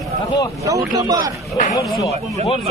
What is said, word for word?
Ako, sa ultimo. Borso, borso.